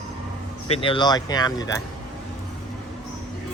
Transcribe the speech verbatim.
เป็นเอลลอยงามอยู่นะ